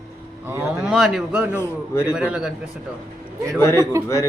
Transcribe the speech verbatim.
అమ్మా నువ్వు నువ్వు కెమెరాలో కనిపిస్తుంటావు. Very good very